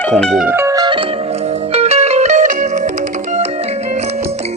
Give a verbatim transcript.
Congo.